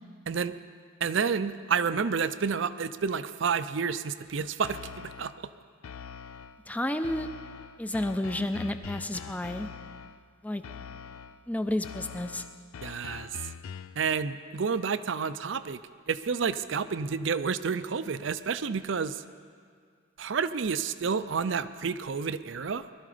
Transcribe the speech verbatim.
And then and then I remember that's been about it's been like five years since the P S five came out. Time is an illusion and it passes by like nobody's business. Yes. And going back to On Topic, it feels like scalping did get worse during COVID, especially because part of me is still on that pre-COVID era